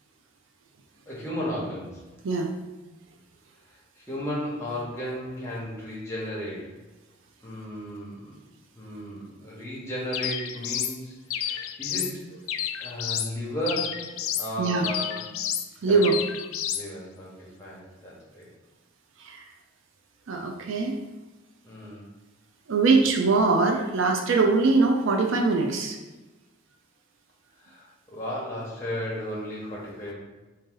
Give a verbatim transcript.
A human organs. Yeah. Human organ can regenerate. Hmm. Hmm. Regenerate means, is it uh, liver Yeah. or okay, Liver. liver? Okay, fine. That's great. Uh, okay. Hmm. Which war lasted only, you know, forty-five minutes? War lasted only forty-five